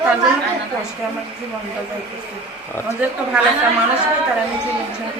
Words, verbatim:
তাদের কষ্ট আমার জীবনটা যাইতেছে। ওদের তো ভালো একটা মানুষ হয়, তারা নিজে